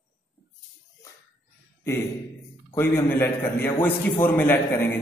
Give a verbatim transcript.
ए, कोई भी हमने लेट कर लिया, वो इसकी फॉर्म में लेट करेंगे।